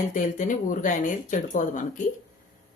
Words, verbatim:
తేలితేనే ఊరగాయ అనేది చెడిపోదు మనకి.